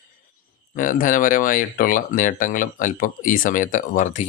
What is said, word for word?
ധനപരമായിട്ടുള്ള നേട്ടങ്ങളും അല്പം ഈ സമയത്ത് വർദ്ധിക്കും.